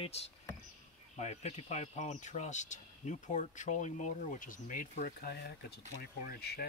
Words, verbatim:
My fifty-five pound Trust Newport trolling motor, which is made for a kayak. It's a twenty-four inch shaft.